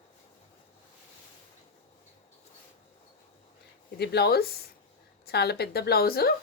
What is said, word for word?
ఇది బ్లౌజ్, చాలా పెద్ద బ్లౌజు,